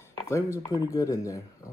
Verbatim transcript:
Flavors are pretty good in there.